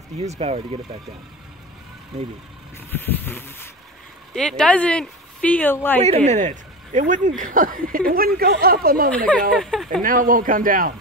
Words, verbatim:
Use power to get it back down. Maybe. It Maybe. doesn't feel like Wait a it. minute. It wouldn't, it wouldn't go up a moment ago, and now it won't come down.